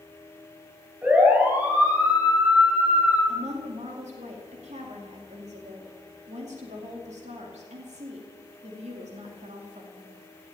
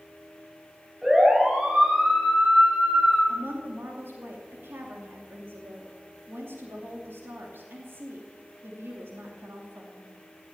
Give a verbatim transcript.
A monk a mile's way, a cavern light brings it out, once to behold the stars, and see, the view is not cut off from him.